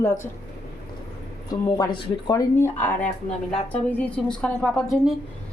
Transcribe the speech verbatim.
আছে তো মো পার্টিসিপেট করেনি। আর এখন আমি লাচ্চা ভেজিয়েছি মুস্কানের পাপার জন্যে।